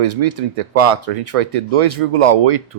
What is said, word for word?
dois mil e trinta e quatro, a gente vai ter dois vírgula oito